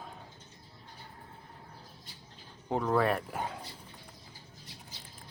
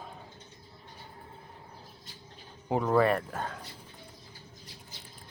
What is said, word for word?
full red.